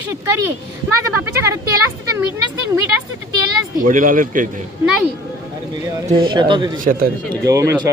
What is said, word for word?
शेतकरी आहे, माझ्या बापाच्या घरात तेल असते तर मीठ नसते, मीठ असते तर तेल नसते. वडील आलेत का इथे? नाही, शेतात शेतात गव्हर्नमेंट